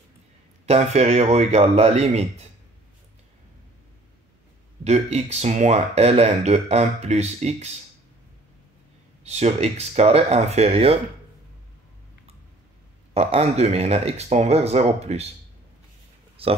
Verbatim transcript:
est inférieur ou égal à la limite de x moins ln de un plus x sur x carré inférieur à un demi. X tend vers zéro plus.